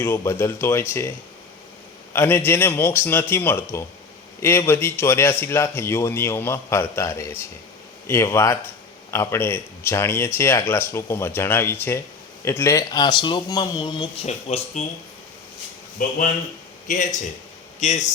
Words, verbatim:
બદલતો હોય છે અને જેને મોક્ષ નથી મળતો એ બધી ચોર્યાસી લાખ યોનિઓમાં ફરતા રહે છે. એ વાત આપણે જાણીએ છીએ, આગલા શ્લોકોમાં જણાવી છે. એટલે આ શ્લોકમાં મૂળ મુખ્ય વસ્તુ ભગવાન કહે છે કે